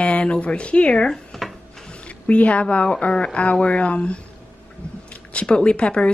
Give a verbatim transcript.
And over here we have our our, our um chipotle peppers